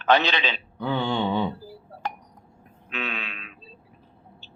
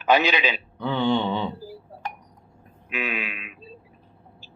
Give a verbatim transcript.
Anji Reddy.